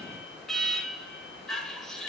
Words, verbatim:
(no speech)